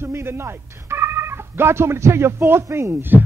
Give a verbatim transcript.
to me tonight. God told me to tell you four things